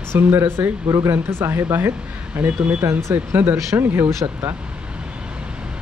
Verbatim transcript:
सुंदर असे गुरुग्रंथ साहेब आहेत आणि तुम्ही त्यांचं इथनं दर्शन घेऊ शकता।